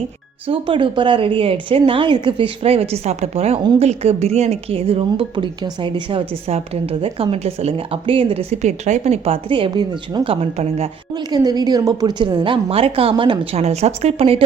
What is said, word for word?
Super டூப்பராக ready ஆகிடுச்சு. நான் இதுக்கு ஃபிஷ் ஃப்ரை வச்சு சாப்பிட போகிறேன். உங்களுக்கு பிரியாணிக்கு எது ரொம்ப பிடிக்கும் சைட் டிஷ்ஷாக வச்சு சாப்பிட்டுன்றதை கமெண்ட்டில் சொல்லுங்கள். அப்படியே இந்த ரெசிபியை ட்ரை பண்ணி பார்த்துட்டு எப்படி இருந்துச்சுன்னு கமெண்ட் பண்ணுங்கள். உங்களுக்கு இந்த வீடியோ ரொம்ப பிடிச்சிருந்ததுன்னா மறக்காமல் நம்ம சேனல் சப்ஸ்கிரைப் பண்ணிவிட்டு